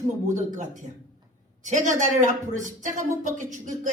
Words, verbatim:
못 올 것 같아요. 제가 나를 앞으로 십자가 못 박혀 죽일 거예요.